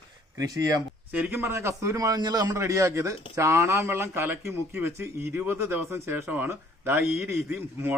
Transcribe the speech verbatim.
കൃഷി ചെയ്യാൻ. ശരിക്കും പറഞ്ഞാൽ കസ്തൂരി മഞ്ഞൾ നമ്മൾ റെഡിയാക്കിയത് ചാണകം വെള്ളം കലക്കി മുക്കി വെച്ച് ഇരുപത് ദിവസം ശേഷമാണ് ദാ ഈ രീതി